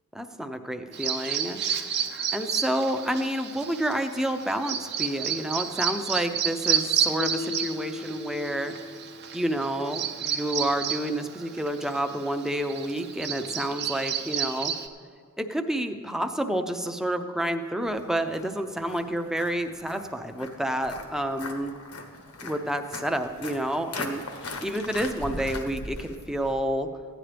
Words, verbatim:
That's not a great feeling. And so, I mean, what would your ideal balance be? You know, it sounds like this is sort of a situation where, you know, you are doing this particular job the one day a week, and it sounds like, you know, it could be possible just to sort of grind through it, but it doesn't sound like you're very satisfied with that, um, with that setup, you know? And even if it is one day a week, it can feel